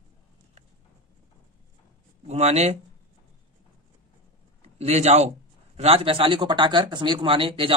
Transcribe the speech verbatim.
घुमाने ले जाओ। राज वैशाली को पटाकर कश्मीर घुमाने ले जाओ।